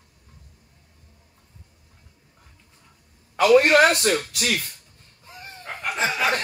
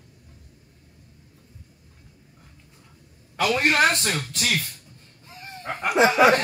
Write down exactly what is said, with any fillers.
I want you to answer, Chief.